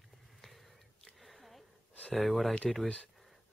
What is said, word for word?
So what I did was